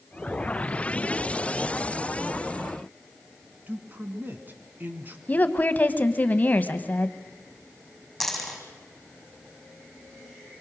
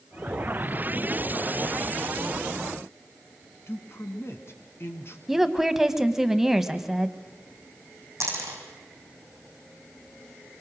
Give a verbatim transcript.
To permit intrusion. You have a queer taste in souvenirs, I said.